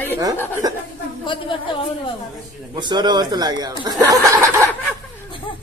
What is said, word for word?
कति वर्ष भयो बाबु? म सोह्र वर्ष लाग्यो।